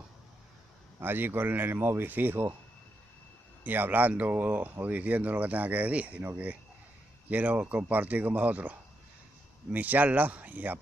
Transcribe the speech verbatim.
allí con el móvil fijo y hablando o, o diciendo lo que tenga que decir, sino que quiero compartir con vosotros mi charla y